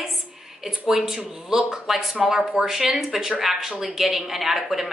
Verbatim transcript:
it's going to look like smaller portions, but you're actually getting an adequate amount